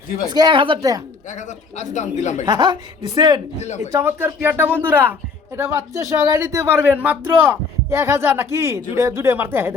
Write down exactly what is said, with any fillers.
এক হাজার টাকা দিচ্ছেন। এই চমৎকার পেয়ারটা বন্ধুরা এটা বাচ্চা সহকারে নিতে পারবেন মাত্র এক হাজার নাকি দূরে দূরে মারতে